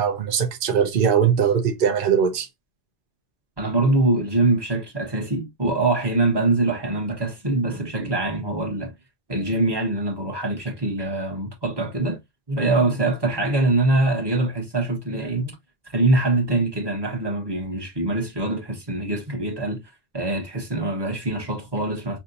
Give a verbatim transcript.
ونفسك تشتغل فيها وانت اوريدي بتعملها دلوقتي؟ انا برضو الجيم بشكل اساسي هو اه احيانا بنزل واحيانا بكسل، بس بشكل عام هو ال- الجيم يعني اللي انا بروح عليه بشكل آه، متقطع كده. فهي بس هي اكتر حاجه، لان انا الرياضه بحسها شفت اللي هي ايه، تخليني حد تاني كده. إن الواحد لما بي مش بيمارس رياضه بتحس ان جسمه بيتقل، آه، تحس ان ما بقاش فيه نشاط خالص.